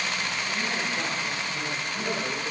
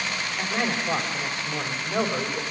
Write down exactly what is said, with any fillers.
At nine o'clock next morning, nobody